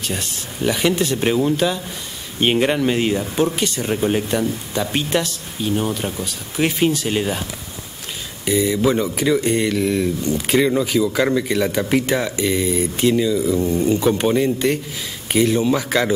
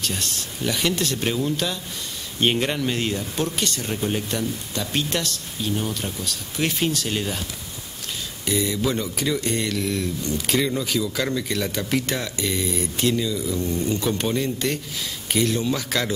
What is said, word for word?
La gente se pregunta, y en gran medida, ¿por qué se recolectan tapitas y no otra cosa? ¿Qué fin se le da? Eh, bueno, creo, el, creo no equivocarme que la tapita eh, tiene un, un componente que es lo más caro